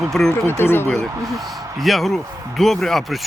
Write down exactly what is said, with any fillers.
порубили. Я говорю, добре, а при